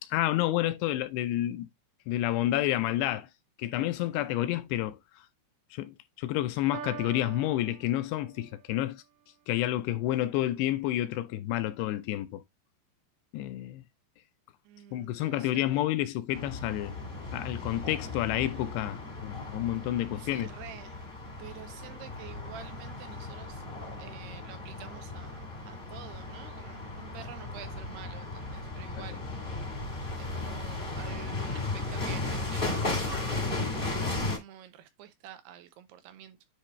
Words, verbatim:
Ah, no, bueno, esto de la, del- de la bondad y la maldad, que también son categorías, pero yo, yo creo que son más categorías móviles, que no son fijas, que no es que hay algo que es bueno todo el tiempo y otro que es malo todo el tiempo. Eh, Como que Mm, son no categorías sé. móviles sujetas al, al contexto, a la época, a un montón de Sí, cuestiones. re. Pero siento que igualmente nosotros eh, lo aplicamos a, a todo, ¿no? Como un perro no puede ser malo, ¿entendés? Pero igual es como hay un aspecto que es recíproco, como en respuesta al comportamiento.